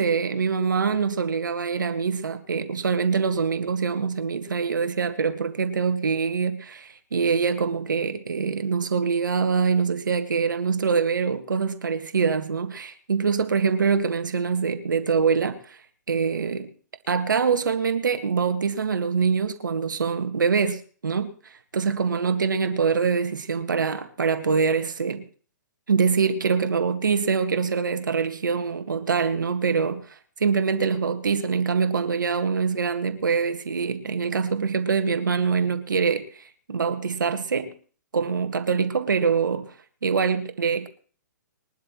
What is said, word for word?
Eh, mi mamá nos obligaba a ir a misa. Eh, usualmente los domingos íbamos a misa y yo decía, pero ¿por qué tengo que ir? Y ella como que eh, nos obligaba y nos decía que era nuestro deber o cosas parecidas, ¿no? Incluso, por ejemplo, lo que mencionas de, de tu abuela. eh, Acá usualmente bautizan a los niños cuando son bebés, ¿no? Entonces, como no tienen el poder de decisión para, para poder este, decir quiero que me bautice o quiero ser de esta religión o tal, ¿no? Pero simplemente los bautizan. En cambio, cuando ya uno es grande puede decidir. En el caso, por ejemplo, de mi hermano, él no quiere bautizarse como católico, pero igual